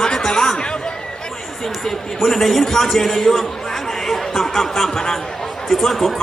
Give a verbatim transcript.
ได้แต่ล่างสิ่งเสพติดเมื่อไหร่ได้ยินข่าวเชียร์เลยอยู่ต่ำต่ำต่ำพนันจิตส่วนผม